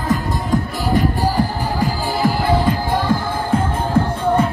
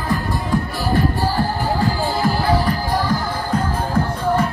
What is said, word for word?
(no speech)